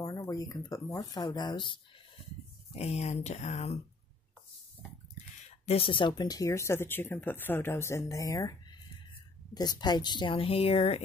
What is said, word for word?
corner where you can put more photos. And um, this is opened here so that you can put photos in there. This page down here